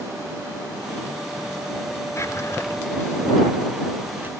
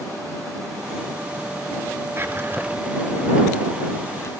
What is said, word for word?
(no speech)